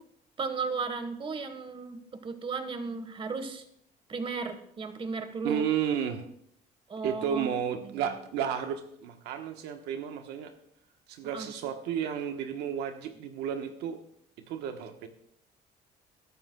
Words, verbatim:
pengeluaranku yang kebutuhan yang harus primer, yang primer dulu. Hmm, oh, itu mau nggak nggak harus makanan sih yang primer, maksudnya segala uh. sesuatu yang dirimu wajib di bulan itu itu udah perfect.